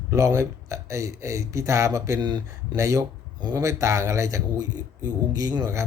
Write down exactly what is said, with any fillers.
ลองไอ้ไอ้ไอ้พิธามาเป็นนายกมันก็ไม่ต่างอะไรจากอุ้งอิงหรอกครับ